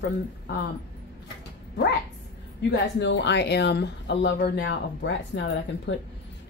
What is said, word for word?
from um, Bratz. You guys know I am a lover now of Bratz now that I can put